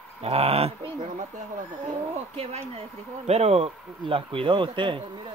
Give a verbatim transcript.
Ah. Pero qué vaina de frijol. Pero las cuidó usted.